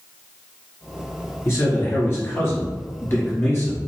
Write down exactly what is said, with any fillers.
He said that Harry's cousin, Dick Mason,